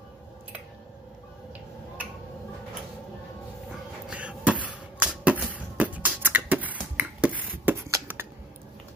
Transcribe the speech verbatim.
(no speech)